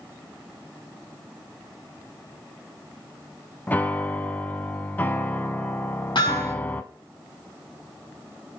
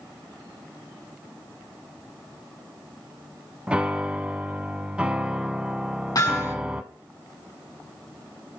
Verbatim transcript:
(no speech)